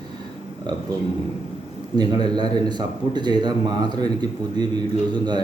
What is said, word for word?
അപ്പം നിങ്ങളെല്ലാവരും എന്നെ സപ്പോർട്ട് ചെയ്താൽ മാത്രമേ എനിക്ക് പുതിയ വീഡിയോസും